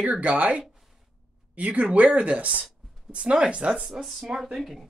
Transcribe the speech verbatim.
bigger guy, you could wear this. It's nice. That's that's smart thinking.